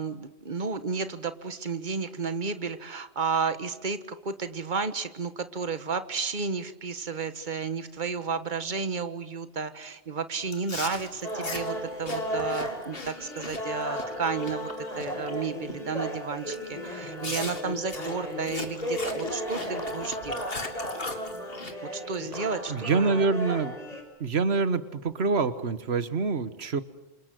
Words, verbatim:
Ну, нету, допустим, денег на мебель, а, и стоит какой-то диванчик, ну, который вообще не вписывается ни в твое воображение уюта, и вообще не нравится тебе вот эта вот, а, м, так сказать, а, ткань на вот этой а, мебели, да, на диванчике, или она там затертая, или где-то, вот что ты будешь делать? Вот что сделать, Я, чтобы... наверное, я, наверное, по покрывалу какое-нибудь возьму,